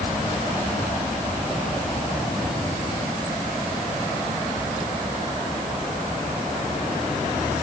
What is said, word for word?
(no speech)